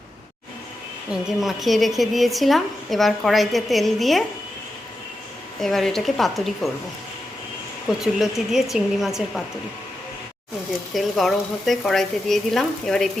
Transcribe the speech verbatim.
এই যে মাখিয়ে রেখে দিয়েছিলাম। এবার কড়াইতে তেল দিয়ে এবার এটাকে পাতুরি করব, কচুরলতি দিয়ে চিংড়ি মাছের পাতুরি। এই যে তেল গরম হতে কড়াইতে দিয়ে দিলাম। এবার এই